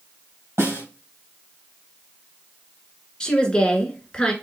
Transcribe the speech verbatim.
She was gay, kind